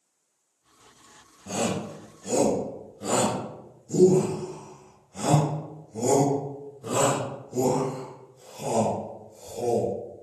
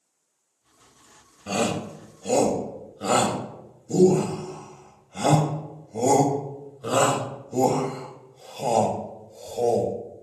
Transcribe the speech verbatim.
(no speech)